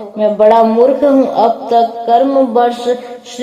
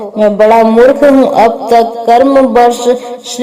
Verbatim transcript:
मैं बड़ा मूर्ख हूँ, अब तक कर्म वर्ष